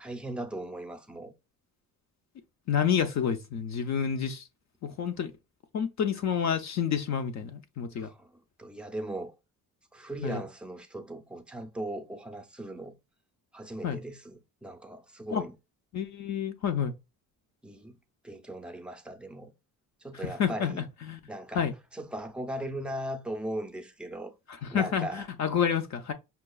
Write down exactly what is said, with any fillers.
大変だと思います、も波がすごいですね。自分自身、もう本当に、本当にそのまま死んでしまうみたいな気持ちう。が。ほんといや、でも、フリーはい。ランスの人とこうちゃんとお話しするの初めはい。てです。なんかすごあ、いえー、はいはい。いい勉強になりました。でも、ちょっとやっぱり、なんか、はい。ちょっと憧れるなと思うんですけど、なんか、憧れますか？はい。